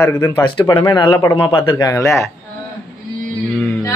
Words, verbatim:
இருக்குதுன்னு ஃபர்ஸ்ட் படமே நல்ல படமா பார்த்துருக்காங்களே.